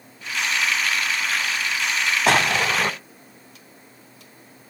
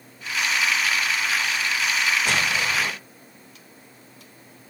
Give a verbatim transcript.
(no speech)